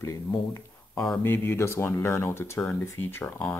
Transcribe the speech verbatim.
airplane mode, or maybe you just want to learn how to turn the feature on